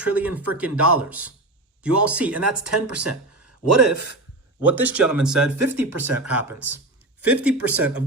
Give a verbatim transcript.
trillion freaking dollars. Do you all see? And that's ten percent. What if what this gentleman said, fifty percent happens? fifty percent of